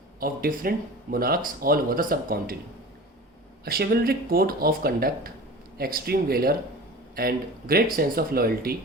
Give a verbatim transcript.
of different monarchs all over the subcontinent. A chivalric code of conduct, extreme valor, and great sense of loyalty